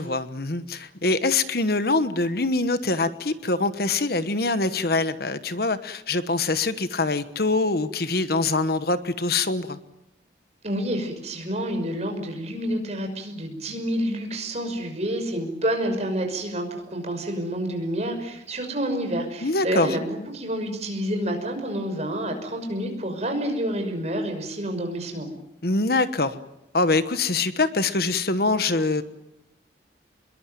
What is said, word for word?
vois. Mmh. Et est-ce qu'une lampe de luminothérapie peut remplacer la lumière naturelle? Bah, tu vois, je pense à ceux qui travaillent tôt ou qui vivent dans un endroit plutôt sombre. Oui, effectivement, une lampe de luminothérapie de dix mille lux sans U V, c'est une bonne alternative hein, pour compenser le manque de lumière, surtout en hiver. D'ailleurs, il y en D'accord. a beaucoup qui vont l'utiliser le matin pendant vingt à trente minutes pour améliorer l'humeur et aussi l'endormissement. D'accord. Oh bah, écoute, c'est super parce que justement je